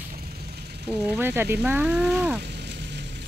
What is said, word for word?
โอ้บรรยากาศดีมาก